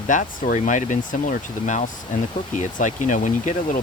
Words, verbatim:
that story might have been similar to the mouse and the cookie. It's like, you know, when you get a little